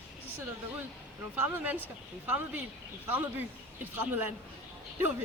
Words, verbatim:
Så sætter du dig ud med nogle fremmede mennesker, en fremmed bil, en fremmed by, et fremmed land. Det var